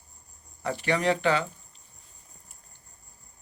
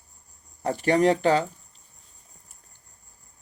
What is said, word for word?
আজকে আমি একটা